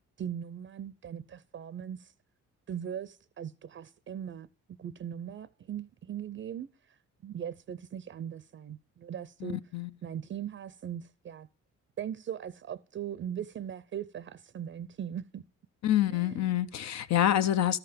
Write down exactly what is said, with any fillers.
die Nummern, deine Performance, du wirst, also du hast immer gute Nummer hin, hingegeben, jetzt wird es nicht anders sein. Nur, dass du Mhm. ein Team hast und ja, denk so, als ob du ein bisschen mehr Hilfe hast von deinem Team. Mhm, mhm. Ja, also da hast